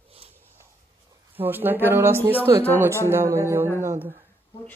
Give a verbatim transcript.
Может, на первый раз не стоит, он очень давно не ел, не надо.